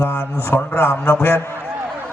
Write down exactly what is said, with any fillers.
การสอนรามนะเพื่อน